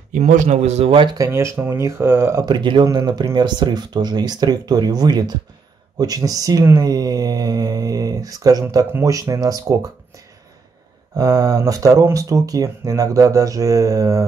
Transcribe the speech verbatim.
И можно вызывать, конечно, у них определенный, например, срыв тоже из траектории, вылет. Очень сильный, скажем так, мощный наскок. На втором стуке, иногда даже